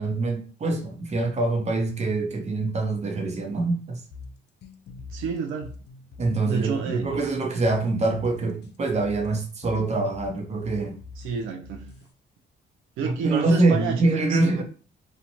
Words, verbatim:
Pues, al fin y al cabo, son países que, que tienen tasas de felicidad más altas. Sí, total. De Entonces, yo, hecho, yo creo que eh, eso es lo que se va a apuntar, porque pues la vida no es solo trabajar. Yo creo que, sí, exacto. Yo- aunque no Igual lo no sé, España, yo, yo- Chile, yo- sí.